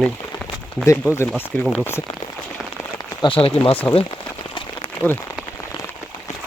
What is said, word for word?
দেখবো যে মাছ কীরকম ঢুকছে, আশা রাখি মাছ হবে। ওরে